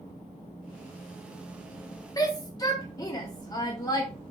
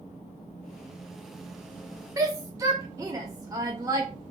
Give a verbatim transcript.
Mister Penis, I'd like